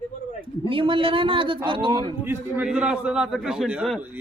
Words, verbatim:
मी म्हणलं नाही ना आजच करतो म्हणून. इस्टिमेट जर असलं ना आता कशाचं